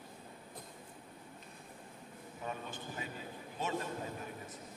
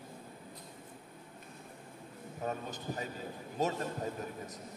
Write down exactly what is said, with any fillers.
for almost five years, more than five years.